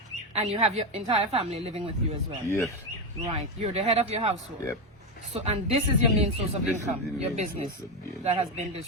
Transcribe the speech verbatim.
And you have your entire family living with you as well? Yes. Right. You're the head of your household? Yep. So, and this is your main source of this income, your business that has been destroyed.